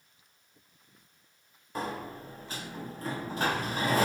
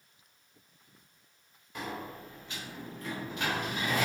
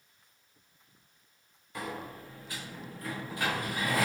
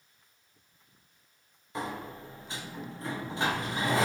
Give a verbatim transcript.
(no speech)